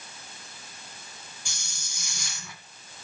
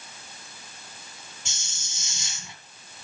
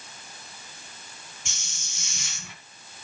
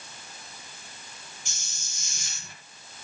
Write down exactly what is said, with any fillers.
(no speech)